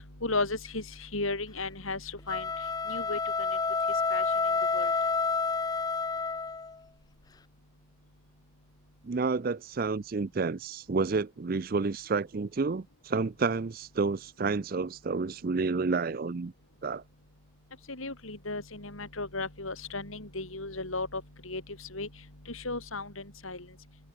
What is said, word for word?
who loses his hearing and has to find new way to connect with his passion in the world. Now that sounds intense. Was it visually striking too? Sometimes those kinds of stories really rely on that. Absolutely, the cinematography was stunning. They used a lot of creative way to show sound and silence.